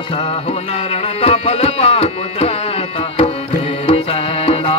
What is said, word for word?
हुनर का फल पाकुत